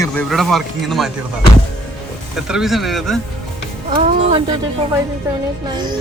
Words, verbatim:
ഇവരുടെ പാർക്കിംഗ് മാറ്റിയെടുത്താൽ എത്ര പീസ് ഉണ്ട്?